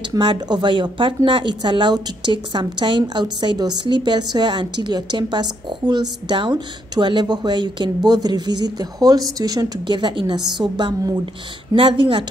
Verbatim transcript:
mad over your partner, it's allowed to take some time outside or sleep elsewhere until your temper cools down to a level where you can both revisit the whole situation together in a sober mood. Nothing at